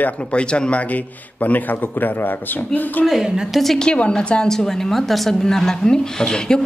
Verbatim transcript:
आफ्नो पहिचान मागे भन्ने खालको कुराहरु आएको छ। बिल्कुलै हैन, त्यो चाहिँ के भन्न चाहन्छु भने म दर्शकबिनहरुलाई पनि यो